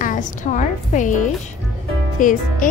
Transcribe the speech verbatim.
a starfish. This